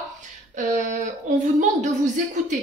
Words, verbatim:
euh, on vous demande de vous écouter.